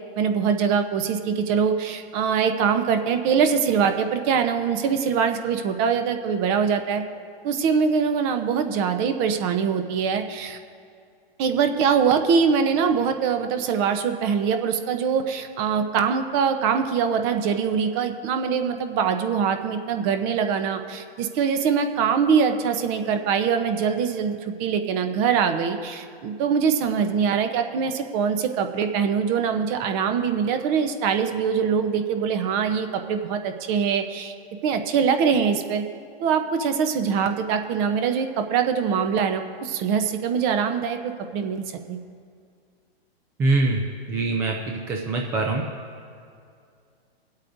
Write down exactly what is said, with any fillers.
मैंने बहुत जगह कोशिश की कि चलो अ, एक काम करते हैं टेलर से सिलवाते हैं, पर क्या है ना उनसे भी सिलवाने से कभी छोटा हो जाता है, कभी बड़ा हो जाता है। तो उससे हमें कहीं न ना बहुत ज़्यादा ही परेशानी होती है। एक बार क्या हुआ कि मैंने ना बहुत अ, मतलब सलवार सूट पहन लिया, पर उसका जो अ, काम का काम किया हुआ था जरी-उरी का, इतना मेरे मतलब बाजू हाथ में इतना गड़ने लगा ना, जिसकी वज़ह से मैं काम भी अच्छा से नहीं कर पाई और मैं जल्दी से जल्दी छुट्टी लेके ना घर आ गई। तो मुझे समझ नहीं आ रहा है कि आखिर मैं ऐसे कौन से कपड़े पहनूँ जो ना मुझे आराम भी मिले, थोड़े स्टाइलिश भी हो, जो लोग देख के बोले हाँ, ये कपड़े बहुत अच्छे हैं, कितने अच्छे लग रहे हैं इस पे। तो आप कुछ ऐसा सुझाव दें ताकि ना मेरा जो ये कपड़ा का जो मामला है ना, कुछ सुलझ सके, मुझे आरामदायक कोई कपड़े मिल सकें। हुँ। जी, मैं आपकी दिक्कत समझ पा रहा हूँ।